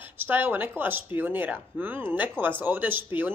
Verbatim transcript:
Šta je ovo? Neko vas špionira. Hm? Neko vas ovdje špionira.